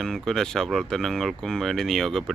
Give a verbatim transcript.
രക്ഷാപ്രവർത്തനങ്ങൾക്കും വേണ്ടി നിയോഗപ്പെട്ടു.